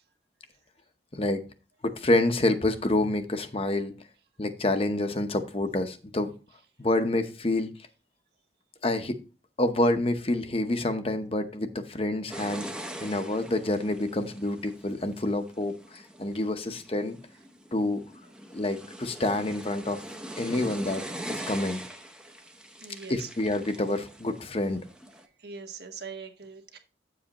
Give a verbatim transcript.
Like good friends help us grow, make us smile, like challenge us and support us. The world may feel I he- a world may feel heavy sometimes, but with the friend's hand in ours, the journey becomes beautiful and full of hope and give us a strength to like to stand in front of anyone that is coming Yes, if we are with our good friend. yes, yes, I agree with